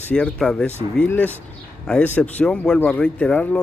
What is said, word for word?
cierta decibeles, a excepción, vuelvo a reiterarlo,